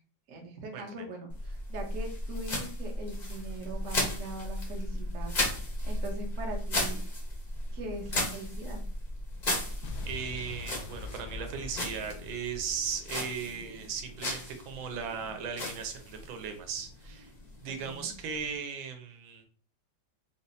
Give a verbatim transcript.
En este caso, Cuéntame. bueno, ya que tú dices que el dinero va ligado a la felicidad, entonces para ti, ¿qué es la felicidad? Eh, bueno, para mí la felicidad es eh, simplemente como la, la eliminación de problemas. Digamos que